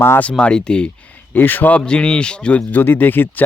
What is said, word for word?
মাছ মারিতে, এসব জিনিস যদি দেখি